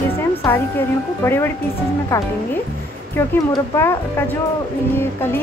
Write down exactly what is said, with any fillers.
जैसे हम सारी कैरियों को बड़े बड़े पीसेस में काटेंगे, क्योंकि मुरब्बा का जो ये कली